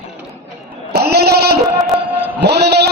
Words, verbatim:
పన్నెండు మూడు